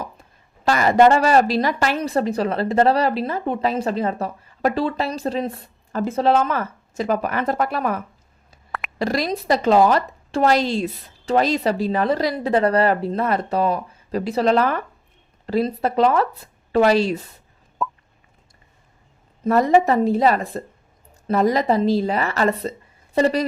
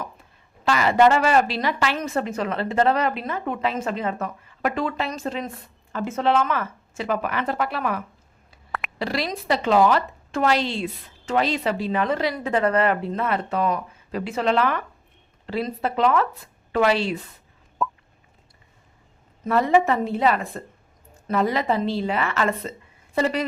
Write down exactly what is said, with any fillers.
தடவை அப்படின்னா டைம்ஸ் அப்படின்னு சொல்லலாம். ரெண்டு தடவை அப்படின்னா டூ டைம்ஸ் அப்படின்னு அர்த்தம். அப்போ டூ டைம்ஸ் ரின்ஸ் அப்படி சொல்லலாமா? சரி பார்ப்போம், ஆன்சர் பார்க்கலாமா? ரின்ஸ் த கிளாத் ட்வைஸ். ட்வைஸ் அப்படின்னாலும் ரெண்டு தடவை அப்படின்னு தான் அர்த்தம். இப்போ எப்படி சொல்லலாம்? ரின்ஸ் த கிளாத்ஸ் ட்வைஸ். நல்ல தண்ணியில் அலசு. நல்ல தண்ணியில் அலசு. சில பேர்